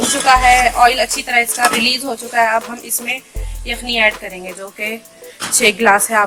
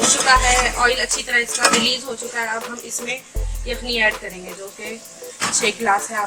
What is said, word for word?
हो चुका है, ऑयल अच्छी तरह इसका रिलीज हो चुका है। अब हम इसमें यखनी ऐड करेंगे जो कि छः गिलास है।